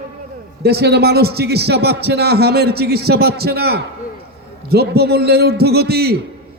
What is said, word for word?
দেশের মানুষ চিকিৎসা পাচ্ছে না, হামের চিকিৎসা পাচ্ছে না, দ্রব্যমূল্যের ঊর্ধ্বগতি,